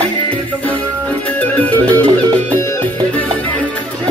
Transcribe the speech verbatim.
(no speech)